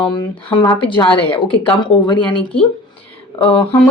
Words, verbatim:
हम वहाँ पे जा रहे हैं। ओके, कम ओवर यानी कि हम